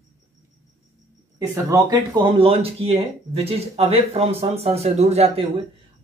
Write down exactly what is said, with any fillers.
इस रॉकेट को हम लॉन्च किए हैं, विच इज अवे फ्रॉम सन, सन से दूर जाते हुए।